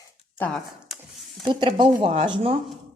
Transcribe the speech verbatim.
Так, тут треба уважно.